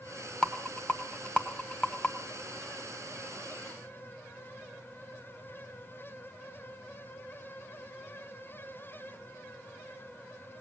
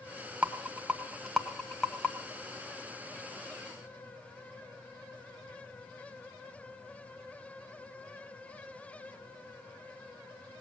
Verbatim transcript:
(no speech)